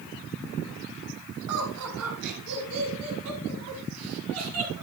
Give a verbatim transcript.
(no speech)